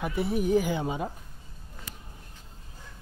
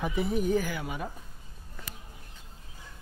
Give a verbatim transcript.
आते हैं। ये है हमारा